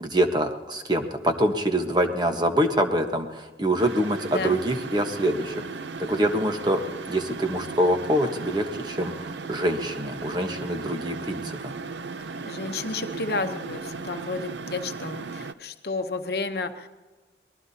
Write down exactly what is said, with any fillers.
где-то с кем-то, потом через два дня забыть об этом и уже думать о Да. других и о следующих. Так вот, я думаю, что если ты мужского пола, тебе легче, чем женщине. У женщины другие принципы. Женщины еще привязываются. Там вроде я читала, что во время